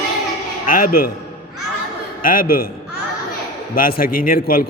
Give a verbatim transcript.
আব আব বা সাকিনের কল